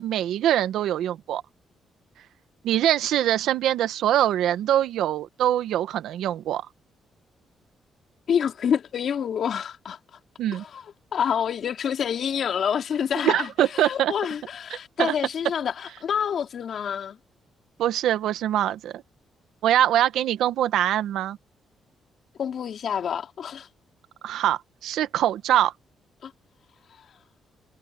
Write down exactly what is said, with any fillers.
每一个人都有用过，你认识的身边的所有人都有都有可能用过。有可能用过。嗯。啊，我已经出现阴影了，我现在我戴在身上的帽子吗？不是，不是帽子。我要我要给你公布答案吗？公布一下吧。好，是口罩。